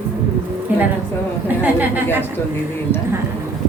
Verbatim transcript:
ಇಲ್ಲ ವಸ್ತು ಜಾಸ್ತಿ ಒಂದು ಇದು ಇಲ್ಲ.